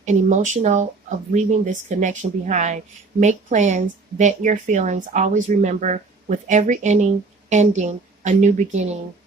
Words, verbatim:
and emotional of leaving this connection behind. Make plans, vet your feelings, always remember with every ending, ending, a new beginning.